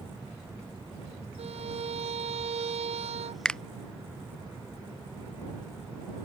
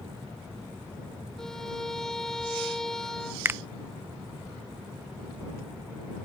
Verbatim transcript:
(no speech)